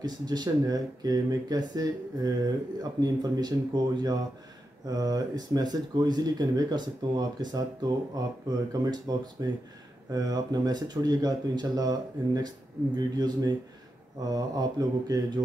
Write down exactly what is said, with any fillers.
की सजेशन है कि मैं कैसे अपनी इंफॉर्मेशन को या इस मैसेज को इजीली कन्वे कर सकता हूँ आपके साथ, तो आप कमेंट्स बॉक्स में अपना मैसेज छोड़िएगा। तो इंशाल्लाह इन नेक्स्ट वीडियोज़ में आप लोगों के जो